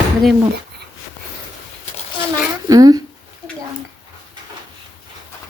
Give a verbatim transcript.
Lagay mo. Mama? Hmm?